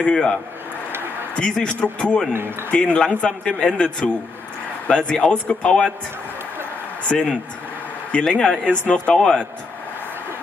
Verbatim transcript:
höher. Diese Strukturen gehen langsam dem Ende zu, weil sie ausgepowert sind. Je länger es noch dauert,